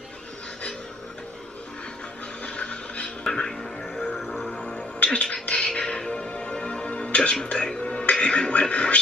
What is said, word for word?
Judgment Day. Judgment Day came and went, and we're